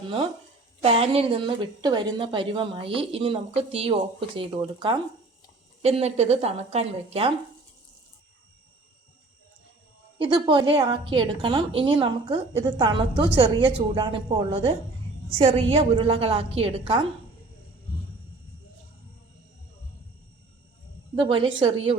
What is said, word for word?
ഒന്ന് പാനിൽ നിന്ന് വിട്ട് വരുന്ന പരുവമായി. ഇനി നമുക്ക് തീ ഓഫ് ചെയ്ത് കൊടുക്കാം. എന്നിട്ടിത് തണുക്കാൻ വയ്ക്കാം. ഇതുപോലെ ആക്കിയെടുക്കണം. ഇനി നമുക്ക് ഇത് തണുത്തു, ചെറിയ ചൂടാണ് ഇപ്പോൾ ഉള്ളത്. ചെറിയ ഉരുളകളാക്കി എടുക്കാം. ഇതുപോലെ ചെറിയ